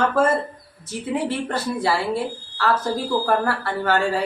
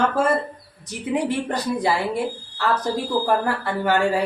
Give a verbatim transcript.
यहाँ पर जितने भी प्रश्न जाएंगे आप सभी को करना अनिवार्य रहेगा।